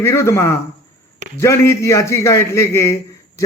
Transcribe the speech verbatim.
વિરુદ્ધમાં જનહિત યાચિકા એટલે કે